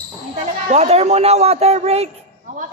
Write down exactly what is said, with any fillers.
Water muna, water break.